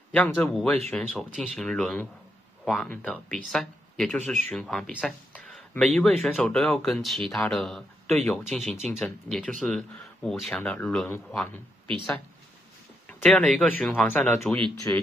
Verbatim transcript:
让这五位选手进行轮换的比赛，也就是循环比赛。每一位选手都要跟其他的队友进行竞争，也就是五强的轮换比赛。这样的一个循环赛呢，足以决